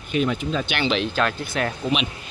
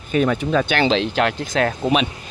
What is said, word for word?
khi mà chúng ta trang bị cho chiếc xe của mình.